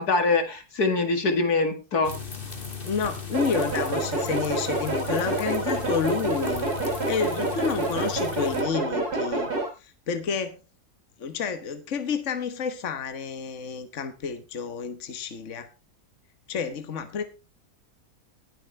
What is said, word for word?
dare segni di cedimento. No, io non davo questi segni di cedimento, l'ha organizzato lui. E tu non conosci i tuoi limiti, perché, cioè, che vita mi fai fare in campeggio in Sicilia? Cioè, dico, ma pre-